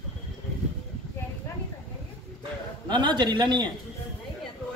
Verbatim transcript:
ना ना जहरीला नहीं है।